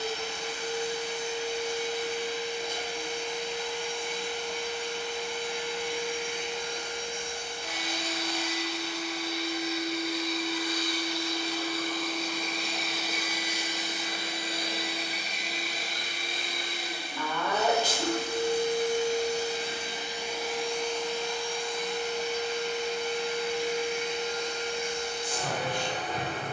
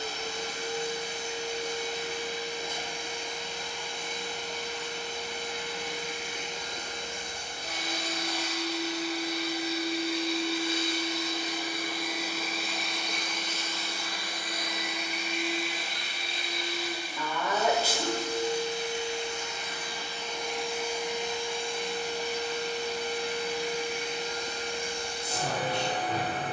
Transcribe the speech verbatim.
Sorry.